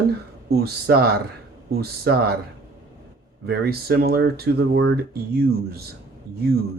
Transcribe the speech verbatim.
usar, usar. Very similar to the word use, use.